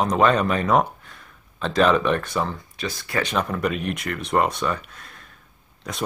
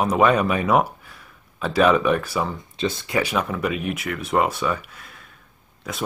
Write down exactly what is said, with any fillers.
on the way, I may not. I doubt it though, because I'm just catching up on a bit of YouTube as well, so